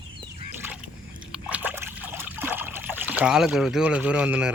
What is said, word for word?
காலுக்கு இவ்வளோ தூரம் வந்து